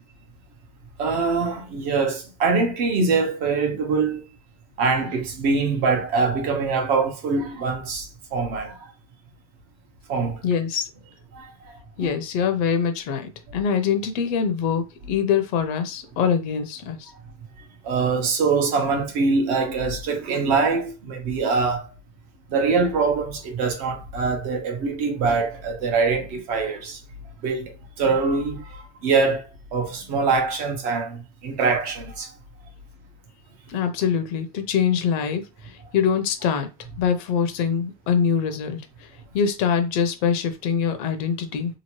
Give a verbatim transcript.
Uh, yes, identity is a variable and it's been but uh, becoming a powerful once format formed. Yes, yes, you're very much right. And identity can work either for us or against us. Uh, so someone feel like uh, stuck in life, maybe uh, the real problems it does not uh, their ability but uh, their identifiers built thoroughly year of small actions and interactions. Absolutely. To change life, you don't start by forcing a new result. You start just by shifting your identity.